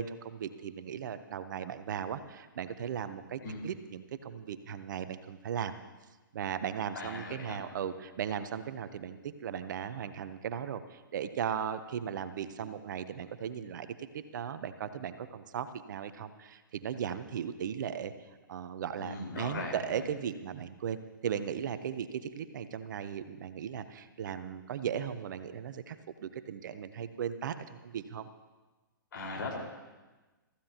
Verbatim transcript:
trong công việc thì mình nghĩ là đầu ngày bạn vào á, bạn có thể làm một cái checklist Ừm. những cái công việc hàng ngày bạn cần phải làm. Và bạn làm xong cái nào À. ừ, bạn làm xong cái nào thì bạn tick là bạn đã hoàn thành cái đó rồi, để cho khi mà làm việc xong một ngày thì bạn có thể nhìn lại cái checklist đó, bạn coi thấy bạn có còn sót việc nào hay không, thì nó giảm thiểu tỷ lệ, ờ, gọi là, Ừm, rõ đáng ràng. kể cái việc mà bạn quên. Thì bạn nghĩ là cái việc cái checklist này trong ngày bạn nghĩ là làm có dễ hông? Và bạn nghĩ là nó sẽ khắc phục được cái tình trạng mình hay quên task ở trong công việc hông? À, rất